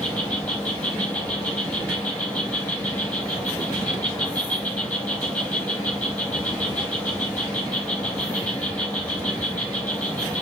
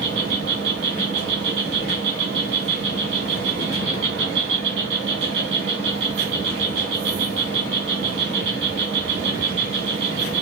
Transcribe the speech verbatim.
(no speech)